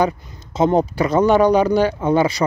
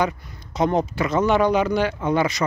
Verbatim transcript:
Қамап тұрған араларыны алар